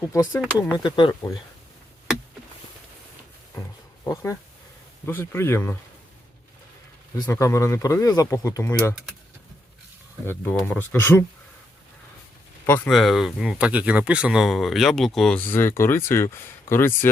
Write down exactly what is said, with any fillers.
Таку пластинку ми тепер... Ой. Пахне досить приємно. Звісно, камера не передає запаху, тому я, як би вам розкажу, пахне, ну, так як і написано, яблуко з корицею. Кориця